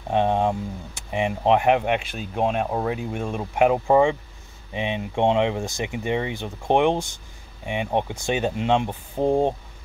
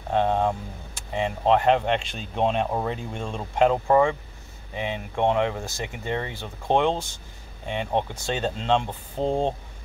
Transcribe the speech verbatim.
Um, and I have actually gone out already with a little paddle probe and gone over the secondaries of the coils, and I could see that number four